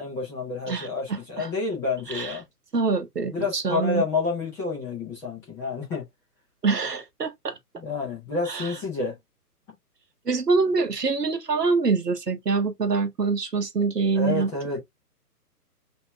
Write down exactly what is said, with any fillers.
En başından beri her şeyi aşk için. E, değil bence ya. Tabii. Biraz paraya, canım. mala, mülke oynuyor gibi sanki yani. Yani biraz sinsice. Biz bunun bir filmini falan mı izlesek ya bu kadar konuşmasını, geyiğini Evet yaptık. evet.